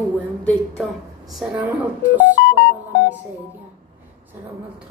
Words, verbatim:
Ho detto, sarà un altro sfogo alla miseria, sarà un altro